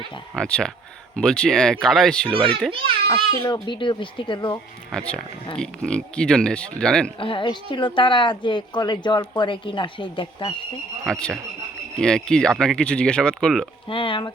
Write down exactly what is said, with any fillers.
আচ্ছা, বলছি কারা এসেছিল বাড়িতে? আসছিল বিডিও অফিস থেকে লোক। আচ্ছা, কি কি জন্য এসেছিল জানেন? হ্যাঁ, এসেছিল তারা যে কলে জল পড়ে কিনা সেই দেখতে আসছে। আচ্ছা, কি আপনাকে কিছু জিজ্ঞাসাবাদ করলো? হ্যাঁ, আমাকে